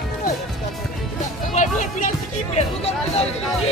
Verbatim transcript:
Vay bu biraz sikiyim ya.